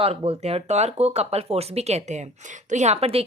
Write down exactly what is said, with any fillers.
Torque बोलते हैं और टॉर्क को कपल फोर्स भी कहते हैं। तो यहाँ पर देखिए